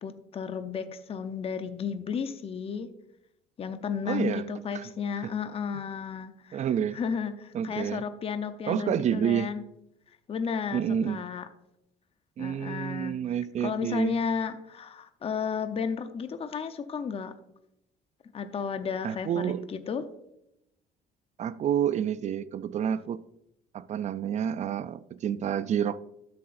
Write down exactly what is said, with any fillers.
puter back sound dari Ghibli sih, yang Oh tenang ya? gitu vibes-nya. Heeh. Oke, Kayak oke. suara Kamu piano-piano suka gitu Ghibli? kan. Bener, suka. Mm-mm. Heeh. Hmm, I see, I Kalau see. misalnya eh, band rock gitu kakaknya suka nggak? Atau ada Aku, favorite gitu? aku ini sih kebetulan aku apa namanya eh, pecinta J-rock.